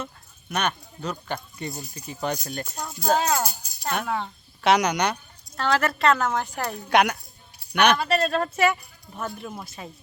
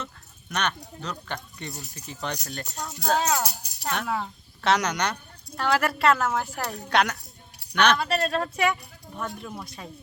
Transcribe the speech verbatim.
না দুর্গা কি বলতে কি কয় ছেলে কানা না আমাদের কানা মশাই কানা না আমাদের এটা হচ্ছে ভদ্র মশাই।